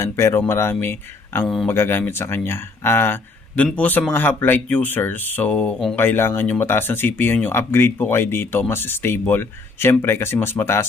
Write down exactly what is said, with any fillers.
pero marami ang magagamit sa kanya. Ah, dun po sa mga Hoplite users, so kung kailangan nyo mataas ang C P U nyo, upgrade po kayo dito, mas stable. Syempre kasi mas mataas